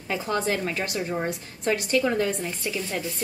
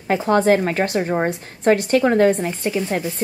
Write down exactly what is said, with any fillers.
my closet and my dresser drawers. So I just take one of those and I stick inside the